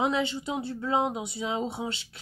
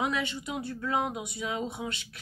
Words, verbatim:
en ajoutant du blanc dans un orange